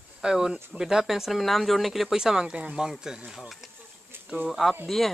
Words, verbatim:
और वृद्धा पेंशन में नाम जोड़ने के लिए पैसा मांगते हैं मांगते हैं हाँ। तो आप दिए हैं?